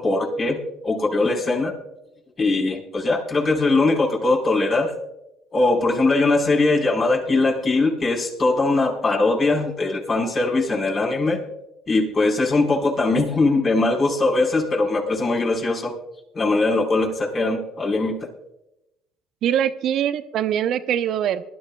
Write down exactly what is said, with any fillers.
por qué ocurrió la escena y pues ya, creo que es el único que puedo tolerar. O por ejemplo hay una serie llamada Kill la Kill que es toda una parodia del fanservice en el anime y pues es un poco también de mal gusto a veces, pero me parece muy gracioso la manera en la cual lo exageran al límite. Kill la Kill también lo he querido ver.